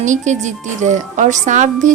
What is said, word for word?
पानी के जीती रहे और सांप भी